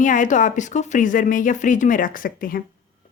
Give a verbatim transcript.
नहीं आए तो आप इसको फ्रीज़र में या फ्रिज में रख सकते हैं।